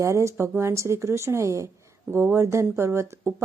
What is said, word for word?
ત્યારે જ ભગવાન શ્રી કૃષ્ણએ ગોવર્ધન પર્વત ઉપર